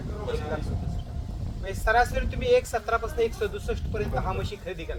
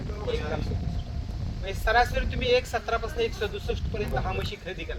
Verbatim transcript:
म्हणजे सरासरी तुम्ही एक सतरा पासून एक सदुसष्ट पर्यंत हा म्हशी खरेदी करा.